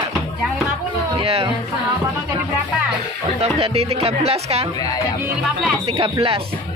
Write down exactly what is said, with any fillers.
Yang lima puluh. Iya. Potong jadi berapa? Potong jadi tiga belas kan? Jadi lima belas. tiga belas.